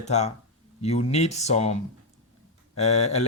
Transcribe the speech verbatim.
you need some uh,